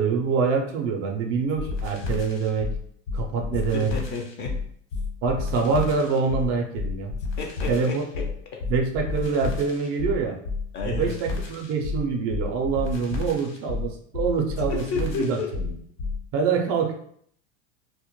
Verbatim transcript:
Bu ayak çalıyor. Ben de bilmiyorum. Erteleme demek. Kapat ne demek. Bak sabaha kadar babamdan dayak yedim ya. Telefon beş dakikada da ertelemeye geliyor ya. beş dakika sonra beş yıl gibi geliyor. Allah'ım diyorum ne olur çalmasın. Ne olur çalmasın. Bir daha çalmasın. Hadi kalk.